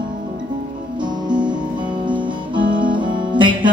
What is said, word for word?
(no speech)